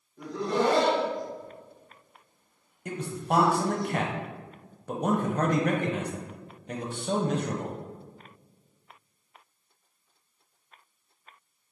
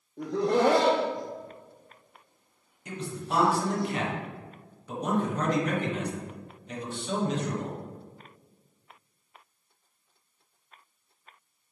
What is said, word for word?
It was the fox and the cat, but one could hardly recognize them. They looked so miserable.